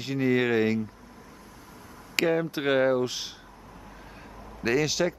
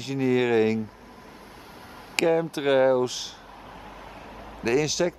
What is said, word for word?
engineering, chemtrails, de insecten.